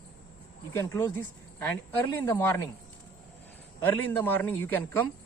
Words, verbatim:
You can close this, and early in the morning, early in the morning you can come